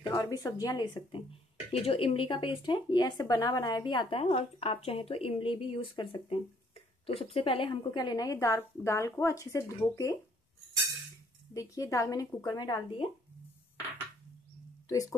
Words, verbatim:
और भी सब्जियां ले सकते हैं। ये जो इमली का पेस्ट है ये ऐसे बना बनाया भी आता है और आप चाहें तो इमली भी यूज कर सकते हैं। तो सबसे पहले हमको क्या लेना है, ये दाल दाल को अच्छे से धो के, देखिए दाल मैंने कुकर में डाल दी है, तो इसको